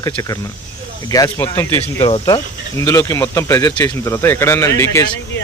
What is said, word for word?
చక్కెరను గ్యాస్ మొత్తం తీసిన తర్వాత ఇందులోకి మొత్తం ప్రెజర్ చేసిన తర్వాత ఎక్కడైనా లీకేజ్